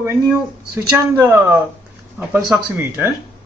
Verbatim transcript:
When you switch on the uh, pulse oximeter,